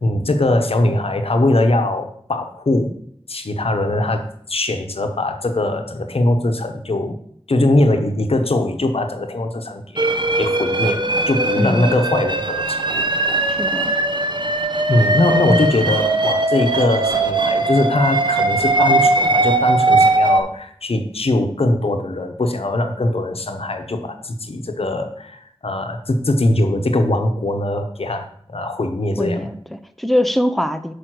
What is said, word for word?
嗯，这个小女孩她为了要保护其他人呢，她选择把这个整个天空之城就就就念了一一个咒语，就把整个天空之城给给毁灭，就不让那个坏人得逞。是的。嗯，那那我就觉得哇，这一个小女孩就是她可能是单纯嘛，就单纯想要去救更多的人，不想要让更多人伤害，就把自己这个呃自自己有的这个王国呢给它呃毁灭这样。对，就这个升华的地步。